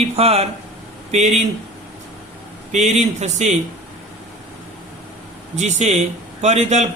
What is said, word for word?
far Perrin Perrin थसे जिसे परिदल